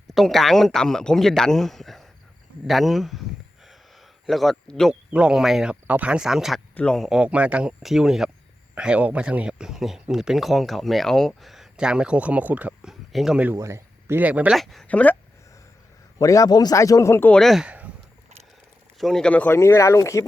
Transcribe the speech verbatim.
ตรงกลางมันต่ำอ่ะผมจะดันดันแล้วก็ยกล่องใหม่นะครับเอาผ่านสามฉักล่องออกมาทางทิวนี่ครับให้ออกมาทางนี้ครับนี่มันเป็นคลองเก่าแม่เอาจางไมโครเข้ามาขุดครับเองก็ไม่รู้อะไรปีแรกไม่เป็นไรทำมาเถอะสวัสดีครับผมสายชนคนโก้เด้อช่วงนี้ก็ไม่ค่อยมีเวลาลงคลิป